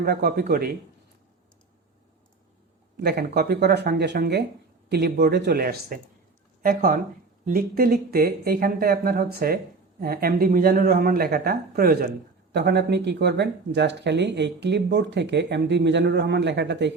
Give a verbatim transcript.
আমরা কপি করি, দেখেন কপি করার সঙ্গে সঙ্গে ক্লিপবোর্ডে চলে আসছে। এখন লিখতে লিখতে এইখানটায় আপনার হচ্ছে এমডি মিজানুর রহমান লেখাটা প্রয়োজন, তখন আপনি কি করবেন, জাস্ট খালি এই ক্লিপবোর্ড থেকে এমডি মিজানুর রহমান লেখাটাতে